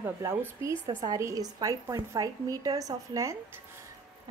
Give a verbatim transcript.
A blouse piece. The saree is five point five meters of length.